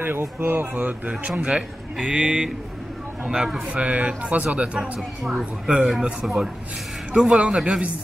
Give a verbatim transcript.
L'aéroport de Chiang Rai et on a à peu près trois heures d'attente pour euh, notre vol. Donc voilà, on a bien visité